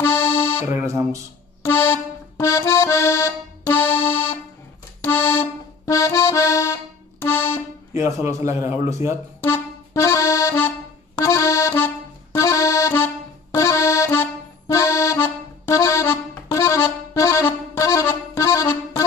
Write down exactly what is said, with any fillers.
Y regresamos. Y ahora solo se le agrega velocidad.